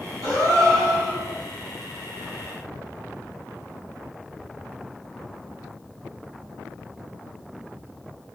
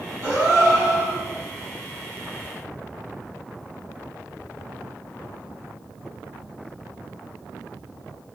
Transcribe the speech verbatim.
(no speech)